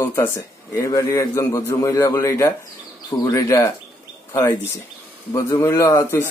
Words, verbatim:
চলতেছে। এই বাড়ির একজন ভদ্রমহিলা বলে এটা পুকুরে এটা ফেলাই দিছে। ভদ্রমহিলা হয়তো